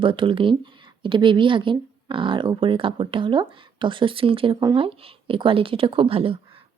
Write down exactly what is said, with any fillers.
বোতল গ্রিন, এটা বেবি হাগের। আর উপরের কাপড়টা হলো তসর সিল্ক যেরকম হয়, এই কোয়ালিটিটা খুব ভালো।